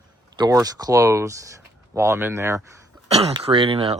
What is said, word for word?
Doors closed while I'm in there, creating a